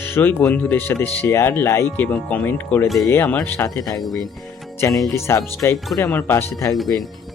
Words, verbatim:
অবশ্যই বন্ধুদের সাথে শেয়ার, লাইক এবং কমেন্ট করে দিয়ে আমার সাথে থাকবেন। চ্যানেলটি সাবস্ক্রাইব করে আমার পাশে থাকবেন।